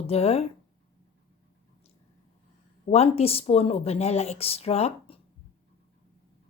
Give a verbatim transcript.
powder, one teaspoon of vanilla extract,